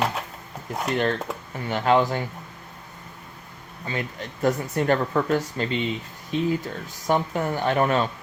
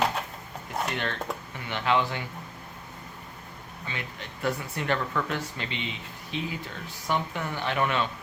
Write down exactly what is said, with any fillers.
You can see there in the housing. I mean, it doesn't seem to have a purpose. Maybe heat or something. I don't know.